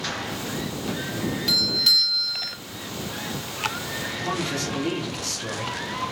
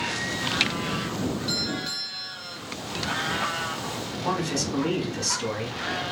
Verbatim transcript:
One just believed the story.